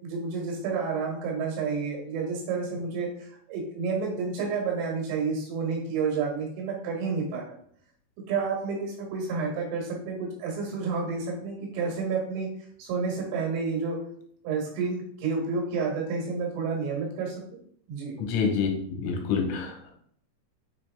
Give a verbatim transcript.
जो मुझे जिस तरह आराम करना चाहिए या जिस तरह से मुझे एक नियमित दिनचर्या बनानी चाहिए सोने की और जागने की, मैं कर ही नहीं पा रहा। तो क्या आप मेरी इसमें कोई सहायता कर सकते हैं? कुछ ऐसे सुझाव दे सकते हैं कि कैसे मैं अपनी सोने से पहले ये जो अ, स्क्रीन के उपयोग की आदत है, इसे मैं थोड़ा नियमित कर सकूँ? जी। जी, जी, बिल्कुल।